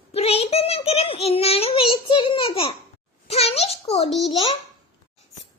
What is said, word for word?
പ്രേതനഗരം എന്നാണ് വിളിച്ചിരുന്നത്. ധനുഷ്കോടിയില്